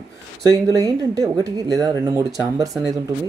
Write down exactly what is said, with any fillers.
So ఇందులో ఏంటంటే ఒకటి లేదా రెండు మూడు ఛాంబర్స్ అనేది ఉంటుంది.